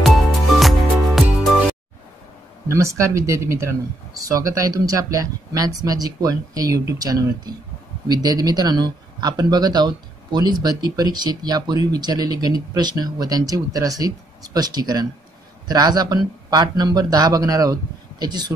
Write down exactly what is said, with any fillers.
नमस्कार विद्यार्थी मित्रांनो, स्वागत आहे तुमच्या आपल्या मॅथ्स मॅजिक वर्ल्ड या यूट्यूब चॅनलवरती। विद्यार्थी मित्रांनो, आपण बघत आहोत पोलीस भरती परीक्षेत यापूर्वी विचारलेले गणित प्रश्न व त्यांचे उत्तरासहित स्पष्टीकरण। तर आज आपण पाठ नंबर दहा बघणार आहोत। त्याची